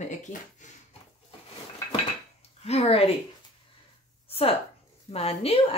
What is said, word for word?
Icky. Alrighty. So, my new